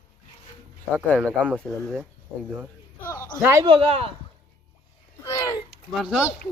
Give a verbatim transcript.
সকালে না কাম করছিলাম যে এক দুবার যাইবো গা মারছ